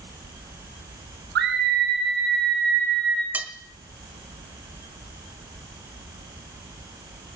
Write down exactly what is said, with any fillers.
(no speech)